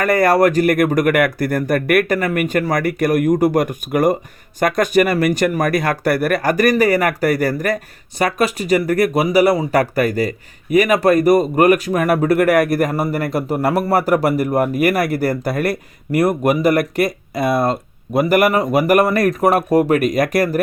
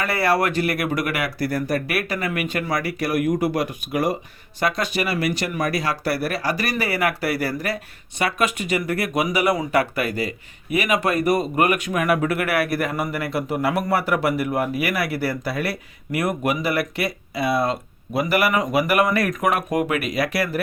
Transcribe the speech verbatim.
ನಾಳೆ ಯಾವ ಜಿಲ್ಲೆಗೆ ಬಿಡುಗಡೆ ಆಗ್ತಿದೆ ಅಂತ ಡೇಟನ್ನು ಮೆನ್ಷನ್ ಮಾಡಿ ಕೆಲವು ಯೂಟ್ಯೂಬರ್ಸ್ಗಳು ಸಾಕಷ್ಟು ಜನ ಮೆನ್ಷನ್ ಮಾಡಿ ಹಾಕ್ತಾ ಇದ್ದಾರೆ. ಅದರಿಂದ ಏನಾಗ್ತಾ ಇದೆ ಅಂದರೆ ಸಾಕಷ್ಟು ಜನರಿಗೆ ಗೊಂದಲ ಉಂಟಾಗ್ತಾ ಇದೆ. ಏನಪ್ಪ ಇದು ಗೃಹಲಕ್ಷ್ಮಿ ಹಣ ಬಿಡುಗಡೆ ಆಗಿದೆ ಹನ್ನೊಂದನೇ ಕಂತು, ನಮಗೆ ಮಾತ್ರ ಬಂದಿಲ್ವಾ, ಏನಾಗಿದೆ ಅಂತ ಹೇಳಿ ನೀವು ಗೊಂದಲಕ್ಕೆ ಗೊಂದಲನ ಗೊಂದಲವನ್ನೇ ಇಟ್ಕೊಳಕ್ಕೆ ಹೋಗಬೇಡಿ. ಯಾಕೆ ಅಂದರೆ